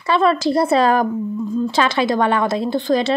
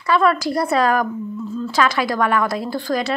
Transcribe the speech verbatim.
তারপর ঠিক আছে চা খাইতে ভালো কথা কিন্তু সোয়েটার